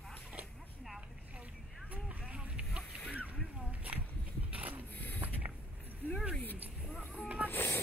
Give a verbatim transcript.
Blurry.